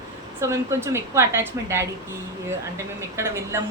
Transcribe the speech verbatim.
so మేము కొంచెం ఎక్కువ అటాచ్మెంట్ డాడీకి, అంటే మేము ఎక్కడ వెళ్ళము